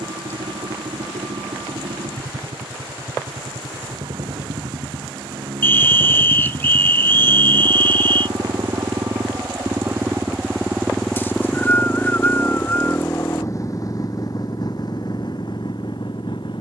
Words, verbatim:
(no speech)